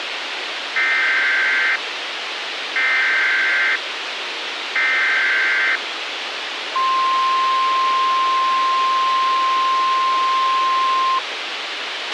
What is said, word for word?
(no speech)